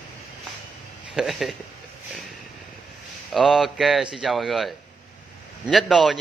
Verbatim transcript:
Ok, xin chào mọi người. Nhất đồ